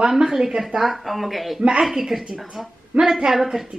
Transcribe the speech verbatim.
وما خلي كرتا أو مقعد ما أركي كرتي ما نتابع كرتي